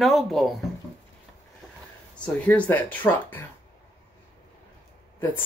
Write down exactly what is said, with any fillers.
Noble. So here's that truck that's